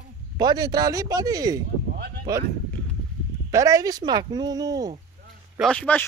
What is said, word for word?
Pode entrar ali? Pode ir. Pode. Pera aí, Bismarck. Não, não... Eu acho que vai